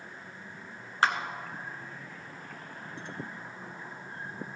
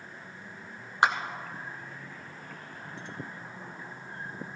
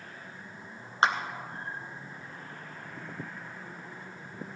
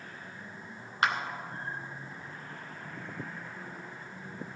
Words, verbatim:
(no speech)